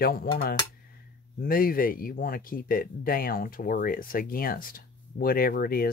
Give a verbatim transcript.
don't want to move it. You want to keep it down to where it's against whatever it is